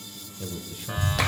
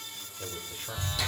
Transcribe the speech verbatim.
There was the shot.